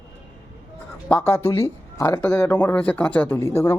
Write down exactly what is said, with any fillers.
পাকা তুলি, আর একটা জায়গায় টমেটো রয়েছে কাঁচা তুলি। দেখুন